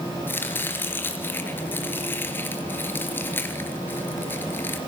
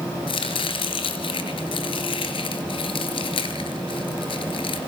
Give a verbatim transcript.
(no speech)